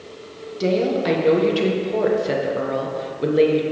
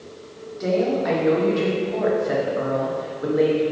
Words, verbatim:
"Dale, I know you drink port," said the Earl, when Lady